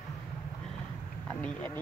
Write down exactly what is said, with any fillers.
Adi, Adi.